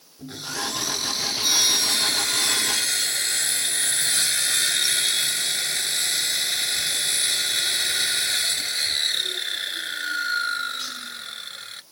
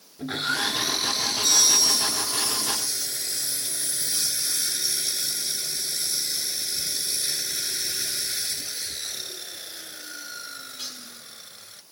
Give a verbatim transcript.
(no speech)